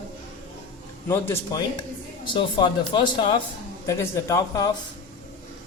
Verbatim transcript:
Note this point. So for the first half, that is the top half,